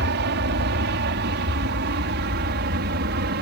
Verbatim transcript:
(no speech)